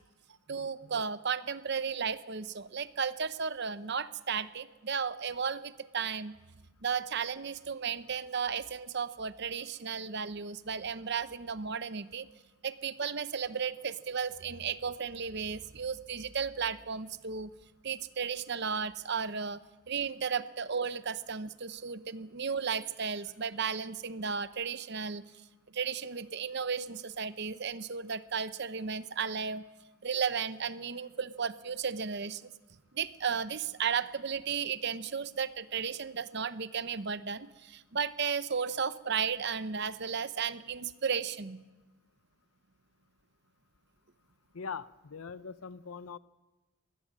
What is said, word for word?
to co- contemporary life also. Like cultures are uh, not static, they are evolve with time. The challenge is to maintain the essence of uh, traditional values while embracing the modernity. Like people may celebrate festivals in eco-friendly ways, use digital platforms to teach traditional arts, or uh, reinterrupt old customs to suit new lifestyles. By balancing the traditional tradition with innovation, societies ensure that culture remains alive, relevant, and meaningful for future generations. This, uh, this adaptability, it ensures that the tradition does not become a burden, but a source of pride and as well as an inspiration. Yeah, there are the some con of